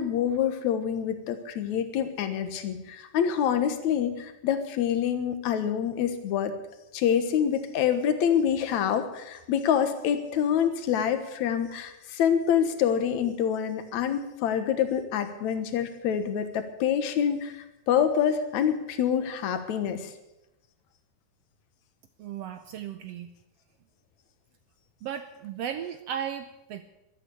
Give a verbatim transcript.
overflowing with the creative energy. And honestly, the feeling alone is worth chasing with everything we have because it turns life from simple story into an unforgettable adventure filled with the passion, purpose, and pure happiness. Oh, absolutely. But when I pic-